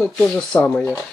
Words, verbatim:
То же самое.